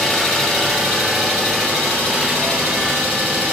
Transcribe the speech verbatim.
(no speech)